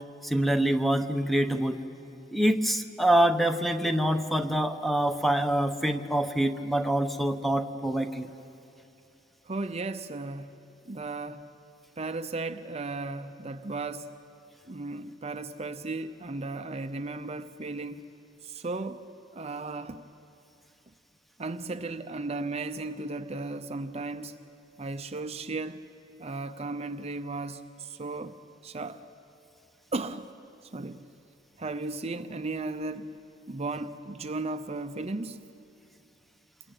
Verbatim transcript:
similarly was incredible. It's uh, definitely not for the uh, fi- uh, faint of it, but also thought provoking. Oh yes, uh, the parasite uh, that was um, paraspacy, and uh, I remember feeling so uh, unsettled and amazing to that. Uh, sometimes I social uh, commentary was so sharp. Sorry. Have you seen any other Bon Joon of uh, films?